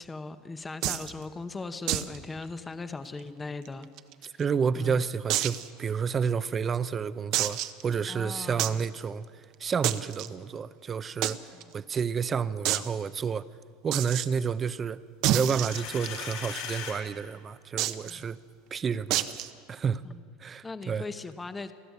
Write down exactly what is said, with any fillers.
就你想想有什么工作是每天是三个小时以内的？其实我比较喜欢，就比如说像这种 freelancer 的工作，或者是像哦，那种项目制的工作，就是我接一个项目，然后我做，我可能是那种就是没有办法去做很好时间管理的人嘛，就是我是 P 人嘛，那你对。会喜欢那